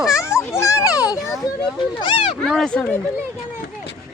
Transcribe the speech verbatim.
নড়ে চড়ে